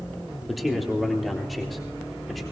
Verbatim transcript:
The tears were running down her cheeks, but she